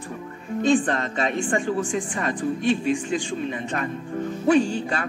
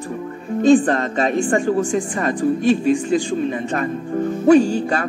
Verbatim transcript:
Izaga isahluko sesithathu ivesi leshumi nanhlanu kuyigama